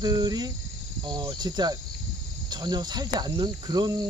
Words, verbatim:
들이 어 진짜 전혀 살지 않는 그런